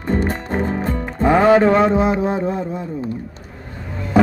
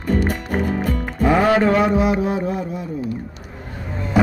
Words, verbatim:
Aduh, aduh, aduh, aduh, aduh, aduh.